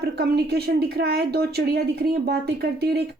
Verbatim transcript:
communication दिख रहा है, दो चिड़िया दिख रही हैं बातें करती हुई, एक